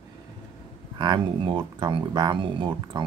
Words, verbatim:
hai mũ một cộng với ba mũ một cộng